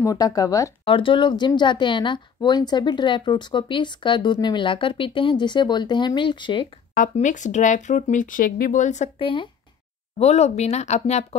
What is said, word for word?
मोटा कवर। और जो लोग जिम जाते हैं ना, वो इन सभी ड्राई फ्रूट्स को पीस कर दूध में मिलाकर पीते हैं, जिसे बोलते हैं मिल्क शेक। आप mix dry fruit milk shake भी बोल सकते हैं। वो लोग भी ना अपने आप को